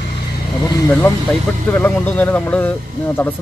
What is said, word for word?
അപ്പം വെള്ളം പൈപ്പെടുത്ത് വെള്ളം കൊണ്ടുവന്നതിന് നമ്മൾ തടസ്സം